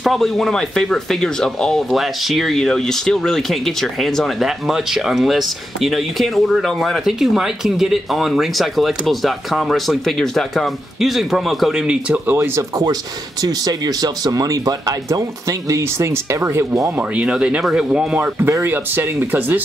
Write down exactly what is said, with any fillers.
Probably one of my favorite figures of all of last year. You know, you still really can't get your hands on it that much unless, you know, you can't order it online. I think you might can get it on ringside collectibles dot com, wrestling figures dot com, using promo code M D Toys, of course, to save yourself some money, but I don't think these things ever hit Walmart. You know, they never hit Walmart. Very upsetting because this